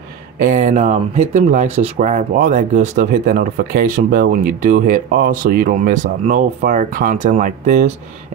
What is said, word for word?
And um, hit them like, subscribe, all that good stuff. Hit that notification bell when you do hit all, so you don't miss out no fire content like this.